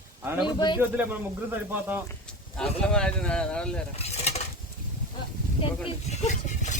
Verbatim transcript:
వద్దులే మనం ముగ్గురు సరిపోతాం.